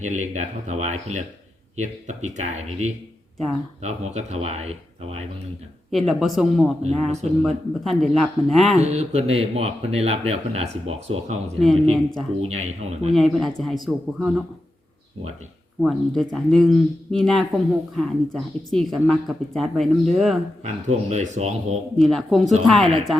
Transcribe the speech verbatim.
เฮ็ดเล็กดัดเขาถวายเพิ่นเรียกเฮ็ดตะปีกายนี่ดิจ้ะแล้วหัวก็ถวายถวายบางนึงครับเฮ็ดแล้วบ่ส่งมอบนะเพิ่นบ่บ่ทันได้รับมันนะคือเพิ่นได้มอบเพิ่นได้รับแล้วเพิ่นอาจสิบอกโซ่เฮาจังซี่นะปู่ใหญ่เฮานั่นผู้ใหญ่เพิ่นอาจจะให้โชคพวกเฮาเนาะงวดนี้งวดนี้เด้อจ้ะหนึ่งมีนาคมหกสิบห้านี่จ้ะ เอฟ ซี ก็มักก็ไปจัดไว้นำเด้อฟันธงเลยสองหกนี่ล่ะคงสุดท้ายแล้วจ้ะ